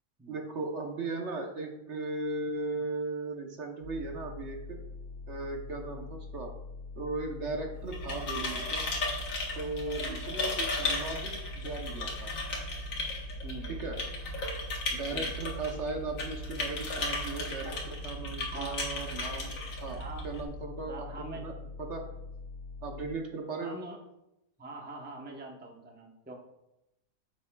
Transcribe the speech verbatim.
देखो अभी है ना, एक रिसेंट में ही है ना, अभी एक अ, क्या नाम था उसका, तो एक डायरेक्टर था बॉलीवुड का, तो उसने सामाजिक बयान दिया था। हम्म, ठीक है। डायरेक्टर था, शायद आपने उसके बारे में सुना भी हो। डायरेक्टर का नाम था, हाँ नाम, हाँ क्या हाँ नाम था उनका, हाँ हाँ, मैं आपको पता, आप रिलेट कर पा रहे हाँ हो? मैं हाँ हाँ हाँ मैं जानता हूँ उनका नाम, क्यों।